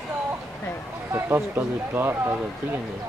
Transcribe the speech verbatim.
The bus doesn't drive, doesn't think anything.